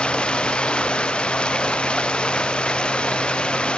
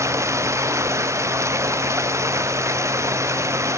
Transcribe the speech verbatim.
(no speech)